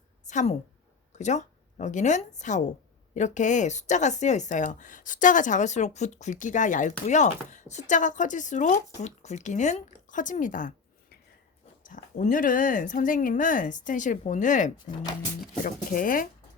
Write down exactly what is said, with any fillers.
삼, 오. 그죠? 여기는 사, 오. 이렇게 숫자가 쓰여 있어요. 숫자가 작을수록 붓 굵기가 얇고요. 숫자가 커질수록 붓 굵기는 커집니다. 자, 오늘은 선생님은 스텐실 본을 음, 이렇게